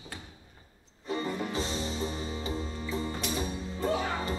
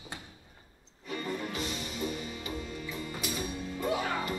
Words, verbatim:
(no speech)